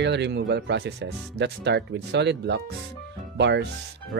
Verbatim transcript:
material removal processes that start with solid blocks, bars,